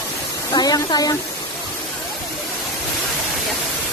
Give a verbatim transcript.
Sayang, sayang.